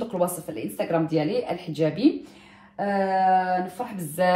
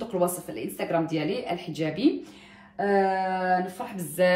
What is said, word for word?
دوك الوصف الانستغرام ديالي الحجابي. آه نفرح بزاف